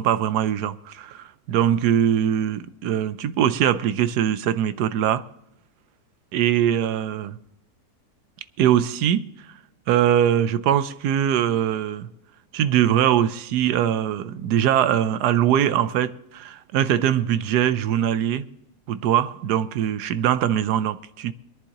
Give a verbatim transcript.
pas vraiment urgents. Donc, euh, euh, tu peux aussi appliquer ce- cette méthode-là. Et, euh, et aussi, euh, je pense que euh, tu devrais aussi euh, déjà euh, allouer en fait un certain budget journalier pour toi. Donc, euh, je suis dans ta maison, donc tu